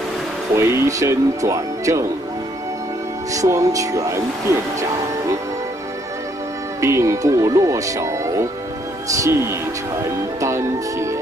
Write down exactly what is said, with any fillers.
回身转正，双拳变掌，并步落手，气沉丹田。